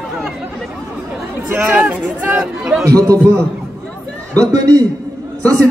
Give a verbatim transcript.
J'entends pas. Bad Bunny, ça c'est